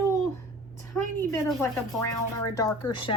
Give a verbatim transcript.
little tiny bit of like a brown or a darker shade.